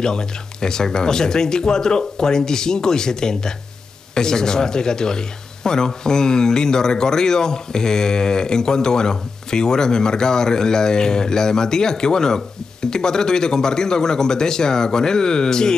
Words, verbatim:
kilómetros. Exactamente. O sea, treinta y cuatro, cuarenta y cinco y setenta. Esas son las tres categorías. Bueno, un lindo recorrido. Eh, en cuanto, bueno, figuras, me marcaba la de, la de Matías, que bueno, un tiempo atrás estuviste compartiendo alguna competencia con él. Sí.